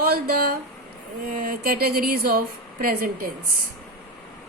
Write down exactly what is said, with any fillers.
all the uh, categories of present tense.